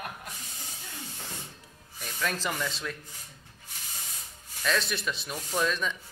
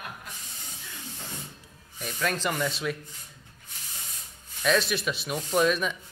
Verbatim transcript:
It brings some this way. It is just a snowflower, isn't it?